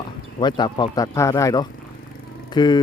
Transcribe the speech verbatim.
ไว้ตากฟอกตากผ้าได้เนาะคือ